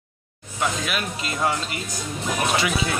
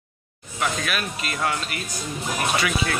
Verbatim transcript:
Back again, Gihan eats and he's drinking